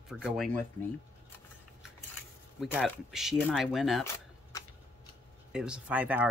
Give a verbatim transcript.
for going with me. We got, she and I went up. It was a five hour